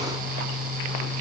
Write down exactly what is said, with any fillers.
(no speech)